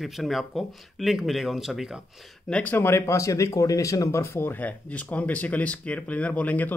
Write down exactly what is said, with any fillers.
Description में आपको link मिलेगा उन सभी का। नेक्स्ट हमारे पास यदि कोऑर्डिनेशन नंबर फोर है, जिसको हम बेसिकली स्केयर प्लेनर बोलेंगे, तो